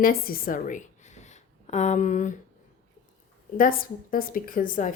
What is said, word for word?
necessary. Um, that's that's because I